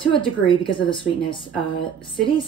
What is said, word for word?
to a degree because of the sweetness. Uh, Cities